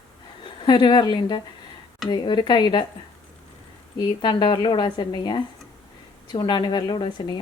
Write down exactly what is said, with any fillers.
ഒരു വിരലിൻ്റെ ഒരു കൈയുടെ ഈ തണ്ട വിരൽ ഇവിടെ വെച്ചിട്ടുണ്ടെങ്കിൽ ചൂണ്ടാണി വിരൽ ഇവിടെ വെച്ചിട്ടുണ്ടെങ്കിൽ